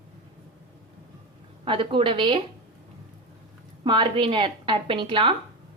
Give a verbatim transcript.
அது கூடவே மார்கரீன் ஆட் பண்ணிக்கலாம்.